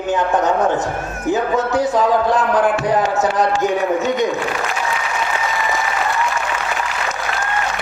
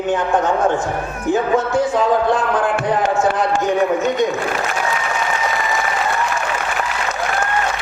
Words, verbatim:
मी आता घालणारच. एकोणतीस ऑगस्टला मराठा आरक्षणात गेले म्हणजे गेले.